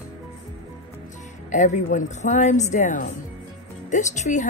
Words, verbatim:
Everyone climbs down. This tree